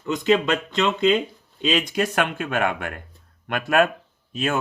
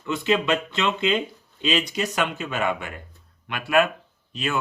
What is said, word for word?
उसके बच्चों के एज के सम के बराबर है। मतलब ये